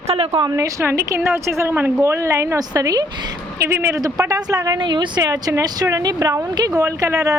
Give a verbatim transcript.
Colour combination అండి. కింద వచ్చేసరికి మనకి గోల్డ్ లైన్ వస్తుంది. ఇవి మీరు దుప్పటాస్ లాగైనా యూజ్ చేయొచ్చు. నెక్స్ట్ చూడండి బ్రౌన్కి గోల్డ్ కలర్